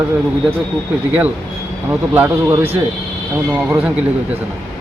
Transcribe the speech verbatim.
রোগীটা তো খুব ক্রিটিক্যাল, আমার তো ব্লাডও জোগাড় হয়েছে, এখন অপারেশন ক্লিয়ার করতেছে না।